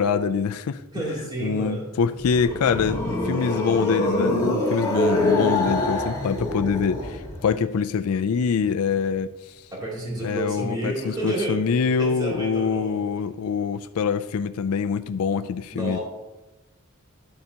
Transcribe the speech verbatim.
ali, né? Sim, Um, mano. porque, cara, filmes bons deles, velho. Filmes bons, bons dele, que eu sempre paro pra poder ver. Qual que a polícia vem aí? É, Aperta o cinto, seu é, piloto o Aperto sumiu. Sinistro Piloto Sumiu. Esse é muito bom. O, o Super-Herói filme também, muito bom aquele filme. Não.